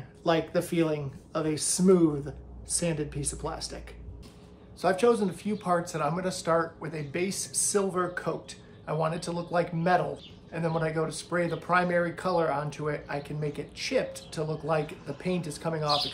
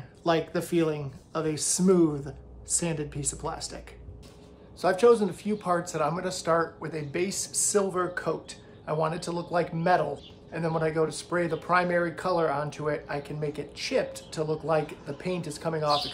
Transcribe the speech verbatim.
like the feeling of a smooth, sanded piece of plastic. So I've chosen a few parts and I'm gonna start with a base silver coat. I want it to look like metal. And then when I go to spray the primary color onto it, I can make it chipped to look like the paint is coming off